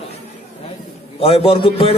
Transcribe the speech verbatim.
Ay Barkut Bayram